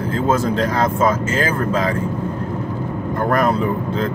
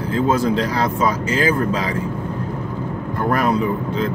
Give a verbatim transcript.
It wasn't that I thought everybody around the, the